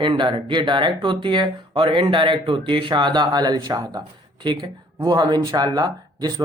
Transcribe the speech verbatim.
Indirect, ये direct होती है और इनडायरेक्ट होती है शाहादा अलल शाहादा, ठीक है। वो हम इंशाअल्लाह जिस